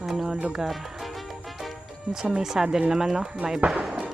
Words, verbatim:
ano lugar. Sa may saddle naman, no? May iba.